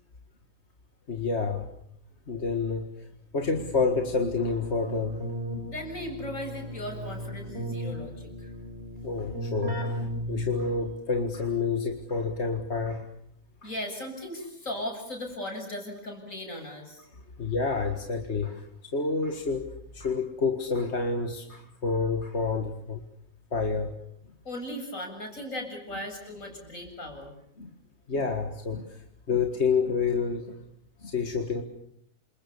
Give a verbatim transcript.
Yeah. Then what if you forget something important? Then we improvise with pure confidence and zero logic. Oh, true. We should bring some music for the campfire. Yes, something soft so the forest doesn't complain on us. Yeah, exactly. So should should we cook sometimes for for the f- fire? Only fun, nothing that requires too much brain power. Yeah. So do you think we'll see shooting?